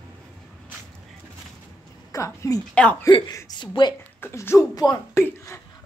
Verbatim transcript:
Got me out here sweat, cause you wanna be